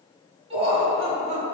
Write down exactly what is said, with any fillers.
(no speech)